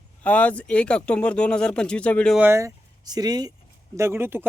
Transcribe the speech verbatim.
आज एक ऑक्टोबर दोन हजार पंचवीसचा व्हिडिओ आहे. श्री दगडू तुका